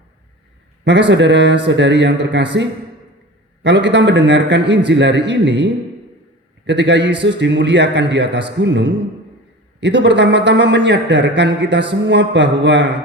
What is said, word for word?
Maka saudara-saudari yang terkasih, kalau kita mendengarkan Injil hari ini, ketika Yesus dimuliakan di atas gunung, itu pertama-tama menyadarkan kita semua bahwa